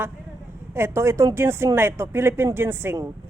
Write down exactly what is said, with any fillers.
Ito, itong ginseng na ito, Philippine ginseng.